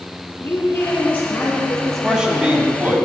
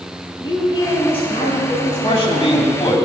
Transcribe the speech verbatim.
This question being put